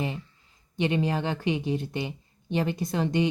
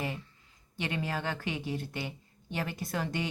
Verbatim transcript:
예레미야가 그에게 이르되 야베께서 네